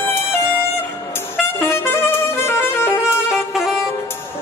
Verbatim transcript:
(no speech)